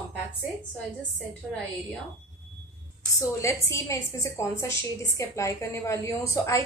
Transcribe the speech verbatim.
Compact से। सो I just set her eye area. So let's see मैं इसमें से कौन सा शेड इसके अप्लाई करने वाली हूँ। सो आई